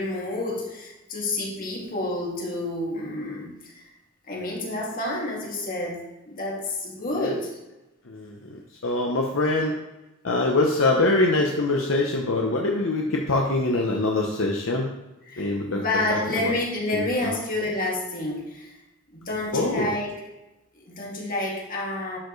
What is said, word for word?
mood, to see people, to mm, I mean, to have fun, as you said. That's good. Mhm. So, my friend, uh, it was a very nice conversation, but what if we keep talking in an- another session? I mean, because I But have let much me to let me finish up. ask you the last thing. Of Don't you course. like don't you like um